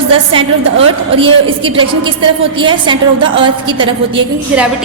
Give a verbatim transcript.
the centre of the earth, और ये इसकी डायरेक्शन किस तरफ होती है, सेंटर ऑफ द अर्थ की तरफ होती है, क्योंकि ग्रेविटी